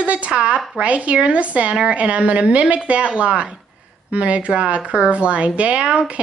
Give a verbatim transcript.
to the top right here in the center, and I'm going to mimic that line. I'm going to draw a curved line down,